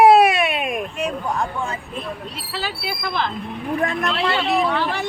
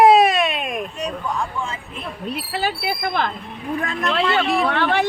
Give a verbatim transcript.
খেলার ড্রেস আবার